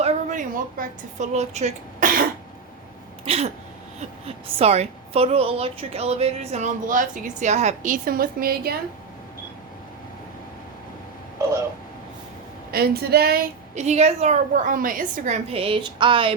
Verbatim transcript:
Hello everybody and welcome back to Photoelectric sorry Photoelectric Elevators, and on the left you can see I have Ethan with me again. Hello. And today, if you guys are were on my Instagram page, I